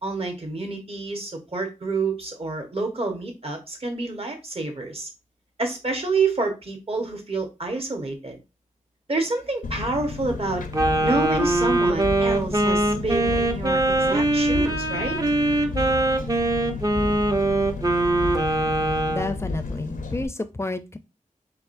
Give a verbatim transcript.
Online communities, support groups, or local meetups can be lifesavers, especially for people who feel isolated. There's something powerful about knowing someone else has been in your exact shoes, right? Definitely. Peer support